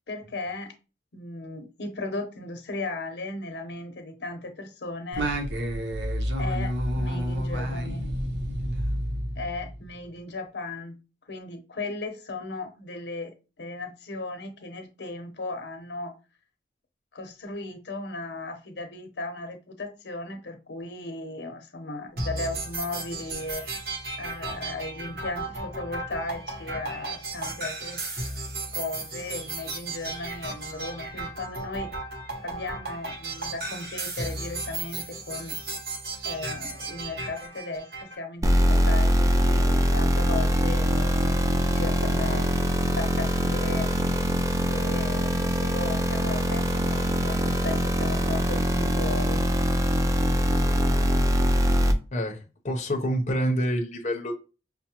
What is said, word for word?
perché mh, il prodotto industriale nella mente di tante persone Ma che è made in sono Germany, vai. è made in Japan, quindi quelle sono delle, delle nazioni che nel tempo hanno costruito una affidabilità, una reputazione per cui insomma dalle automobili eh, agli impianti fotovoltaici a tante altre cose, il made in Germany è il numero uno, quindi quando noi abbiamo da competere direttamente con eh, il mercato tedesco siamo in difficoltà e tante volte cercano da capire Eh, posso comprendere il livello